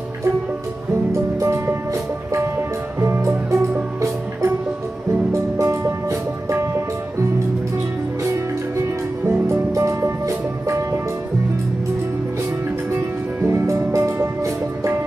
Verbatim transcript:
(no speech)